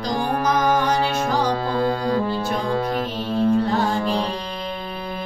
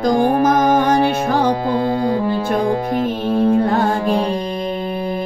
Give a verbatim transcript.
তোমার স্বপন চোখে লাগে।